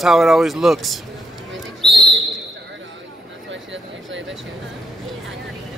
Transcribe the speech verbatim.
That's how it always looks. I think she likes to start off, and that's why she doesn't usually bet you.